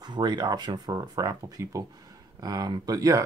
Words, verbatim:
great option for, for Apple people. Um, but yeah,